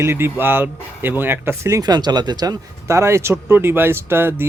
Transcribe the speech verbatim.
LED bulb এবং একটা ceiling fan চালাতে চান, তারা এই ছোট্ট ডিভাইসটা দিয়ে